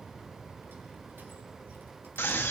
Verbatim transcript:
(no speech)